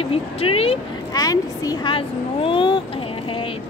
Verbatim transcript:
victory and she has no head.